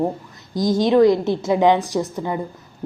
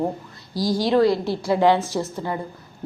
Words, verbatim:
ఈ హీరో ఏంటి ఇట్లా డ్యాన్స్ చేస్తున్నాడు,